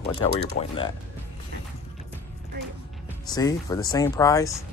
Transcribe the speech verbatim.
Watch out where you're pointing at. See, for the same price,